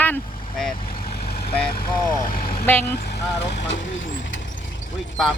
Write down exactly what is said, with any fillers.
แปดแปดก็แบ่งถ้ารถมันวิ่งวิ่งปาก